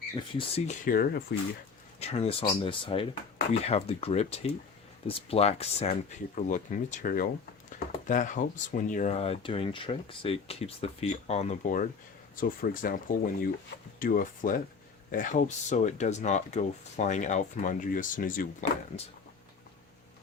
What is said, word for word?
If you see here, if we turn this on this side, we have the grip tape, this black sandpaper looking material. That helps when you're uh, doing tricks. It keeps the feet on the board. So for example, when you do a flip, it helps so it does not go flying out from under you as soon as you land.